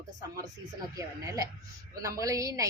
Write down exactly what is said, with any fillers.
Summer സീസണൊക്കെയാണ് വരുന്നത് അല്ലേ. അപ്പോൾ നമ്മൾ ഈ